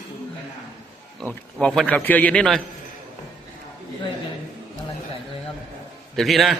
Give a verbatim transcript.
บอกแฟนคลับเชียร์เย็นนิดหน่อยด้วยเป็นกำลังใจเลยครับเต็มที่นะ